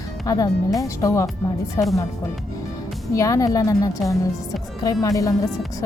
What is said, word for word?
ಅದಾದಮೇಲೆ stove off ಮಾಡಿ serve ಮಾಡ್ಕೊಳ್ಳಿ. ಯಾನೆಲ್ಲ ನನ್ನ ಚಾನಲ್ ಸಬ್ಸ್ಕ್ರೈಬ್ ಮಾಡಿಲ್ಲ ಅಂದರೆ ಸಬ್ಸ್